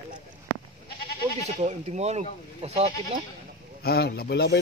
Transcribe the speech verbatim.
Oh, bisa ko inting mo ano pasakit na. Ah, labay-labay.